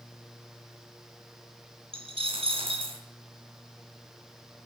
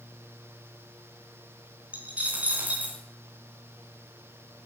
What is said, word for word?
(no speech)